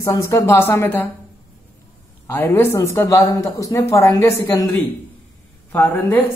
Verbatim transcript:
संस्कृत भाषा में था, आयुर्वेद संस्कृत भाषा में था। उसने फरंगे सिकंदरी फरंगे